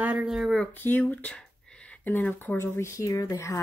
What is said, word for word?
ladder there, real cute. And then of course over here they have